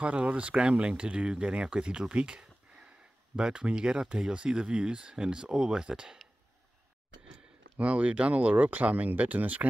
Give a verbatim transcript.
quite a lot of scrambling to do getting up Cathedral Peak, but when you get up there you'll see the views and it's all worth it. Well, we've done all the rope climbing bit and the scrambling